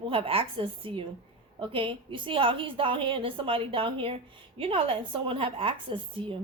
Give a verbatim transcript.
will have access to you. Okay? You see how he's down here and there's somebody down here? You're not letting someone have access to you.